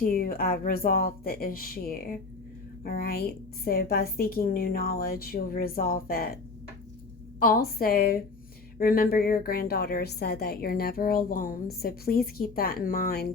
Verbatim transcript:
to uh, resolve the issue. All right, so by seeking new knowledge, you'll resolve it. Also, remember your granddaughter said that you're never alone, so please keep that in mind,